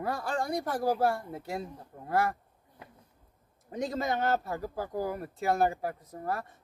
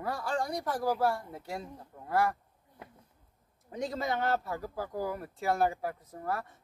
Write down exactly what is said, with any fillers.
nga alangni phagaba neken nga ani gama nga phagapa ko mthial na ta kusunga